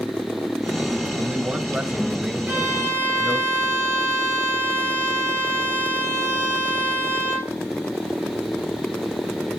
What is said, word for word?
Only one blessing remains. Note.